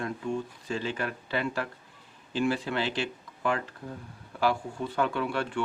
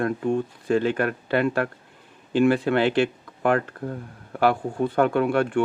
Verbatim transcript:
to से लेकर ten तक इनमें से मैं एक एक पार्ट का सॉल्व करूँगा जो